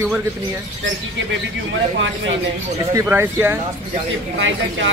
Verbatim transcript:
उम्र कितनी है? लड़की के बेबी की उम्र है पाँच महीने। इसकी प्राइस क्या है? इसकी प्राइस है चार